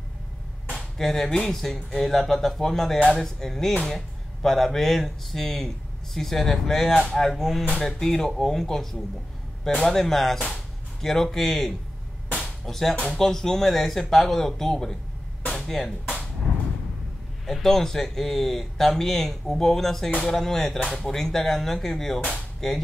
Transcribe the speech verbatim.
que revisen eh, la plataforma de Ares en línea para ver si, si se refleja algún retiro o un consumo. Pero además quiero que, o sea, un consumo de ese pago de octubre, ¿entiendes? Entonces, eh, también hubo una seguidora nuestra que por Instagram no escribió que ella